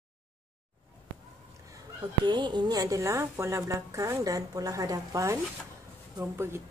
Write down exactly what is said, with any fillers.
Okey, ini adalah pola belakang dan pola hadapan romper kita.